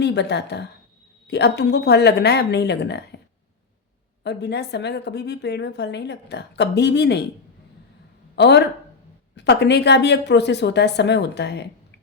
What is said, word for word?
नहीं बताता कि अब तुमको फल लगना है, अब नहीं लगना है। और बिना समय का कभी भी पेड़ में फल नहीं लगता, कभी भी नहीं। और पकने का भी एक प्रोसेस होता है, समय होता है।